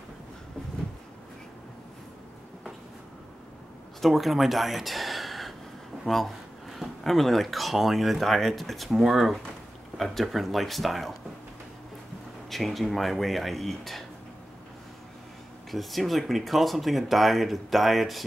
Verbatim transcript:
Still working on my diet. Well, I don't really like calling it a diet. It's more of a different lifestyle. Changing my way I eat. Because it seems like when you call something a diet, a diet